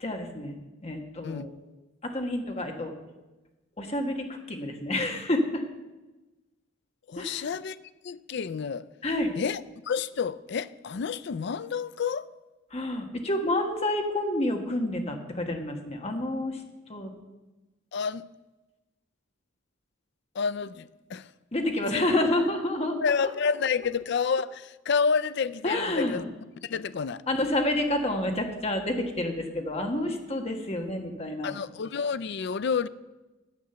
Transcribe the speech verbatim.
じゃあですね、えっと、うん。あとのヒントが、えっと、おしゃべりクッキングですね。おしゃべりクッキング。はい。え、あの人、え、あの人漫談家。一応漫才コンビを組んでたって書いてありますね。あの人、あ、あの、じ出てきます。全然わかんないけど、顔は、顔は出てきてるんだけど、出てこない。あの喋り方もめちゃくちゃ出てきてるんですけど、あの人ですよね、みたいな。あの、お料理、お料理